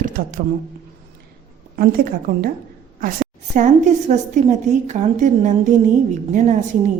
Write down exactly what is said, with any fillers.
తత్వము. అంతేకాకుండా అస శాంతి స్వస్తిమతి కాంతిర్ నందిని విఘ్ననాశిని